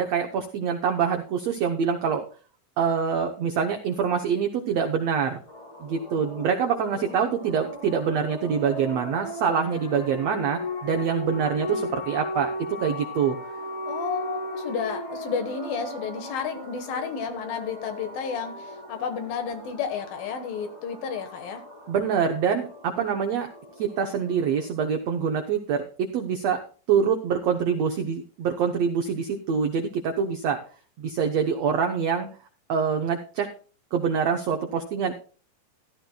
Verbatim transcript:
kayak postingan tambahan khusus yang bilang kalau uh, misalnya informasi ini tuh tidak benar gitu. Mereka bakal ngasih tahu tuh tidak tidak benarnya tuh di bagian mana, salahnya di bagian mana, dan yang benarnya tuh seperti apa. Itu kayak gitu. Oh, sudah sudah di ini ya, sudah disaring disaring ya mana berita-berita yang apa benar dan tidak ya Kak ya di Twitter ya Kak ya. Benar, dan apa namanya kita sendiri sebagai pengguna Twitter itu bisa turut berkontribusi di berkontribusi di situ. Jadi kita tuh bisa bisa jadi orang yang uh, ngecek kebenaran suatu postingan.